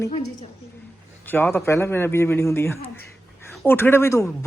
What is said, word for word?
ਹਾਂਜੀ ਚਾਹ ਚਾਹ ਤਾਂ ਪਹਿਲਾਂ ਪੀਣਾ ਵੀ ਪੀਣੀ ਹੁੰਦੀ ਆ। ਉੱਠ ਖੜਾ ਵੀ ਤੂੰ